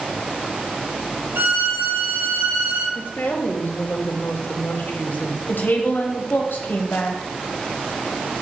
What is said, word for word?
The family was a load of most of the mushrooms. The table and the books came back.